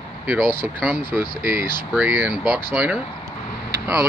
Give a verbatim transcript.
It also comes with a spray-in box liner. Oh,